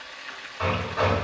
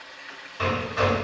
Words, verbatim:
(no speech)